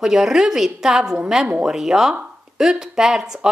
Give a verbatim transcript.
hogy a rövid távú memória öt perc